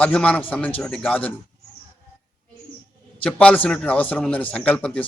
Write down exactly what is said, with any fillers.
అభిమానం సంబంధించినటువంటి గాథలు చెప్పాల్సినటువంటి అవసరం ఉందని సంకల్పం తీసుకు